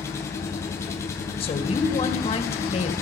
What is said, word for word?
So you want my tail?